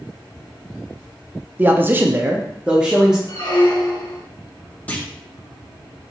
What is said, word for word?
The opposition there, though showing